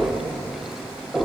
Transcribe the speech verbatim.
(no speech)